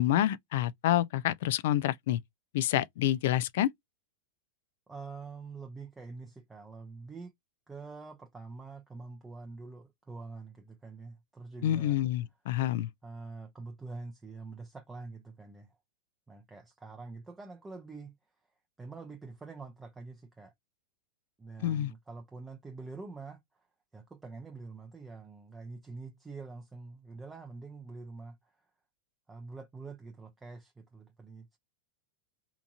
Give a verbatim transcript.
Rumah atau Kakak terus kontrak nih? Bisa dijelaskan? Mmm, lebih ke ini sih, Kak, lebih ke pertama kemampuan dulu keuangan gitu kan ya, terus juga, Mhm, paham. eee, kebutuhan sih yang mendesak lah gitu kan ya. Nah kayak sekarang gitu kan aku lebih memang lebih prefer yang ngontrak aja sih, Kak. Dan Mmm, kalaupun nanti beli rumah, ya aku pengennya beli rumah tuh yang nggak nyicil-nyicil langsung, ya udahlah mending beli rumah, eee, bulat-bulat gitu loh, cash gitu loh daripada nyicil.